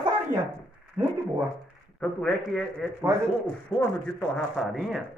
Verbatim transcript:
farinha. Muito boa. Tanto é que é, é, o forno de torrar farinha